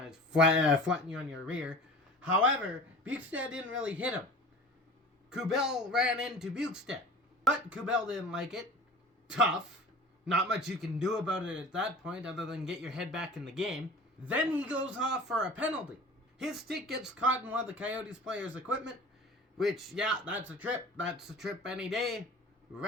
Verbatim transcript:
flat, uh, flatten you on your rear. However, Bjugstad didn't really hit him. Kubel ran into Bjugstad. But Kubel didn't like it. Tough. Not much you can do about it at that point other than get your head back in the game. Then he goes off for a penalty. His stick gets caught in one of the Coyotes players' equipment, which, yeah, that's a trip. That's a trip any day.